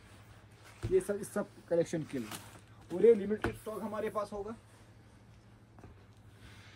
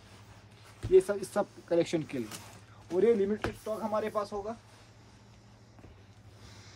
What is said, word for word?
ये सब सब कलेक्शन के लिए, और ये लिमिटेड स्टॉक हमारे पास होगा।